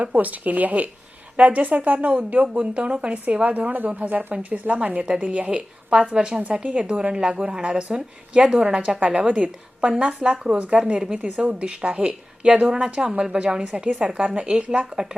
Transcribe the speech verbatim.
Post केली आहे। राज्य सरकारनं उद्योग, गुंतवणूक आणि सेवा धोरण दोन हजार पंचवीस ला मान्यता दिली आहे। पाच वर्षांसाठी हे धोरण लागू राहणार असून या धोरणाच्या कालावधीत पन्नास लाख रोजगार निर्मितीचं उद्दिष्ट आहे। या धोरणाच्या अंमलबजावणीसाठी सरकारनं एक लाख अठरा